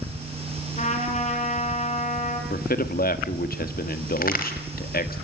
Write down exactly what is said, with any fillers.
Her fit of laughter, which has been indulged to excess.